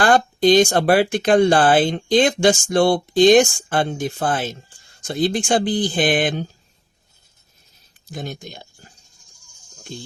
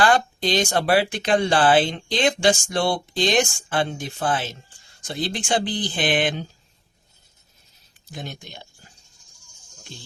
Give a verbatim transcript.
Up is a vertical line if the slope is undefined. So, ibig sabihin, ganito yan.